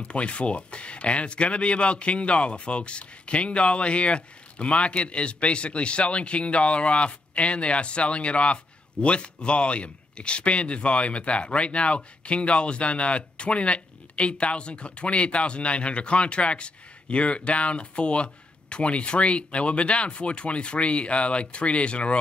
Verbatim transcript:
point four. And it's going to be about King Dollar, folks. King Dollar here. The market is basically selling King Dollar off, and they are selling it off with volume, expanded volume at that. Right now, King Dollar's done uh, twenty-eight thousand nine hundred contracts. You're down four twenty-three, and we've been down four twenty-three uh, like three days in a row.